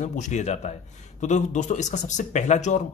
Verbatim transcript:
पूछ लिया जाता है। तो दोस्तों इसका सबसे पहला जो और